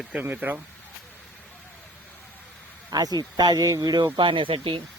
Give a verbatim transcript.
मित्र अशी ताजे व्हिडिओ पाहण्यासाठी